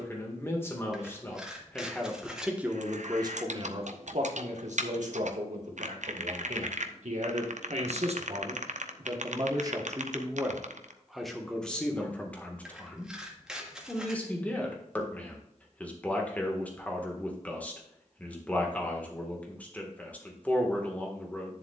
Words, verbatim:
an immense amount of snuff and had a particularly graceful manner of plucking at his lace ruffle with the back of one hand. He added, "I insist upon it that the mother shall treat them well. I shall go to see them from time to time." And this he did. Man. His black hair was powdered with dust, and his black eyes were looking steadfastly forward along the road